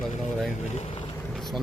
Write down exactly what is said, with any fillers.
பார்த்தீங்கன்னா ஒரு ஐநூறு அடி